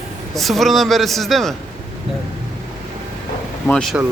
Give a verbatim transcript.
Sıfırından beri sizde mi? Evet. Maşallah.